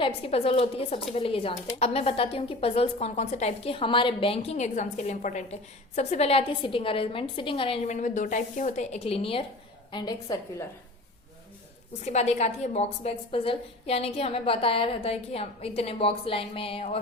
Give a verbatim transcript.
Types की puzzle होती है, सबसे पहले ये जानते हैं। अब मैं बताती हूँ कि पजल्स कौन कौन से टाइप की हमारे बैंकिंग एग्जाम्स के लिए इंपॉर्टेंट है। सबसे पहले आती है सिटिंग अरेंजमेंट। सिटिंग अरेंजमेंट में दो टाइप के होते हैं, एक लीनियर एंड एक सर्कुलर। उसके बाद एक आती है बॉक्स बैग्स पजल, यानी कि हमें बताया रहता है कि हम इतने बॉक्स लाइन में है और